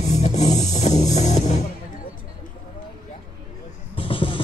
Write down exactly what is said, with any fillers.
(no speech)